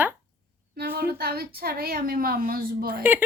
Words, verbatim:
না বলো তাবিজ ছাড়াই আমি মামাস বয়।